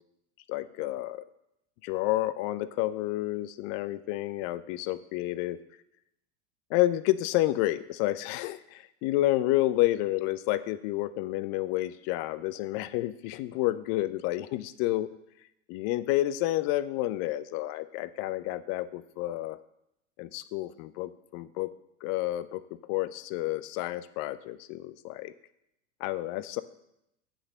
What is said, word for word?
like uh, draw on the covers and everything. I would be so creative. I would get the same grade. It's like you learn real later. It's like if you work a minimum wage job. Doesn't matter if you work good. It's like you still you getting paid the same as everyone there. So I, I kind of got that with uh, in school from book from book uh, book reports to science projects. It was like I don't know. That's